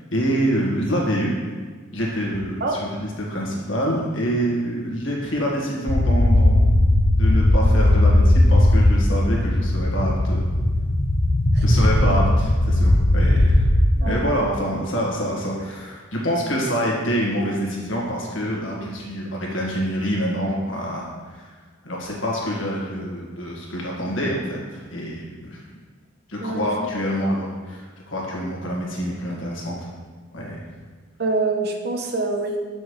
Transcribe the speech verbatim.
Et heu, je l'avais eu. J'étais, heu, sur la liste principale et j'ai pris la décision d'en d'en de ne pas faire de la médecine parce que je savais que je serais pas apte. Je serais pas apte, c'est sûr. Et et Ouais. voilà, enfin, ça ça ça je pense que ça a été une mauvaise décision parce que là, je suis avec l'ingénierie maintenant, bah, alors c'est pas ce que je de de ce que j'attendais, en fait et je Ouais, crois c'est actuellement je crois actuellement que la médecine est plus intéressante. Ouais. Heu, je pense, heu, oui.